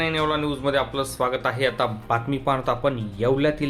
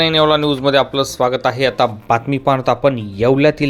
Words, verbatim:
एवढा न्यूजमध्ये आपलं स्वागत आहे. आता बातमी पाहत आपण येवल्यातील